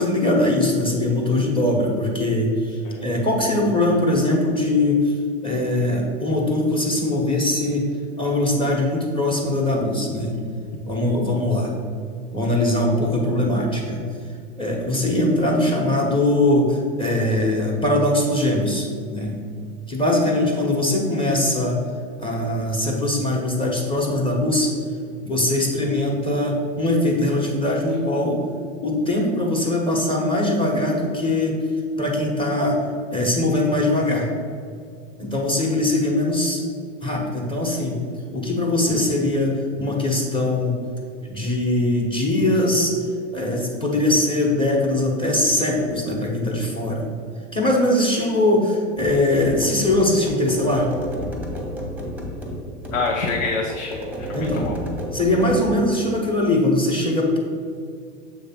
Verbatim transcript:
ligada a isso, né? Seria motor de dobra, porque é, qual que seria o problema, por exemplo, de é, um motor que você se movesse a uma velocidade muito próxima da da luz, né? Vamos, vamos lá, vamos analisar um pouco a problemática. É, você ia entrar no chamado é, paradoxo dos gêmeos, né? Que basicamente quando você começa a se aproximar de velocidades próximas da luz, você experimenta um efeito da relatividade no qual o tempo para você vai passar mais devagar do que para quem está é, se movendo mais devagar. Então você envelheceria menos rápido. Então assim, o que para você seria uma questão de dias, é, poderia ser décadas até séculos, né, para quem está de fora. Que é mais ou menos estilo... É, se você já assistiu Interestelar? Ah, cheguei a assistir. Então, seria mais ou menos estilo aquilo ali, quando você chega